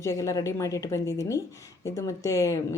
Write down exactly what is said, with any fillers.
ಪೂಜೆಗೆಲ್ಲ ready ಮಾಡಿ ಇಟ್ಟು ಬಂದಿದ್ದೀನಿ. ಇದು ಮತ್ತು